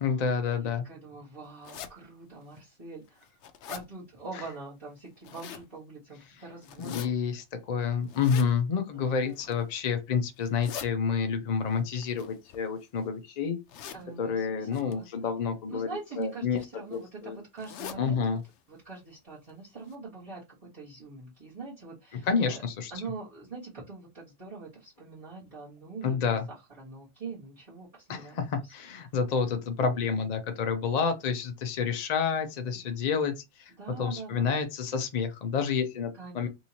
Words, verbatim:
И Да-да-да. такая думаю: "Вау, круто, Марсель". А тут оба-на, там всякие бомжи по улицам, какие-то разбойники. Есть такое. Мгм. Ну, как Ух. говорится, вообще, в принципе, знаете, мы любим романтизировать, э, очень много вещей, Э, с которые, ну, уже согласна. давно, как Но знаете, мне говорится, кажется, не всё равно вот это соответствуют. вот каждый момент, вот Мгм. вот каждая ситуация, она всё равно добавляет какой-то изюминки. И знаете, вот, Ну, э, конечно, слушайте. оно, знаете, потом вот так здорово это вспоминать. Да, ну, не без Да. сахара, но окей, ну ничего, посмеялись. Зато вот эта проблема, да, которая была, то есть это всё решать, это всё делать, потом Да-да-да. вспоминается со смехом, даже если на тот момент Кань